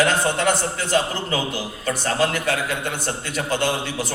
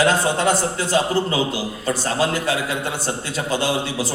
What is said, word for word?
त्यांना स्वतःला सत्तेचं अप्रूप नव्हतं, पण सामान्य कार्यकर्त्याला सत्तेच्या पदावरती बसवण्याचं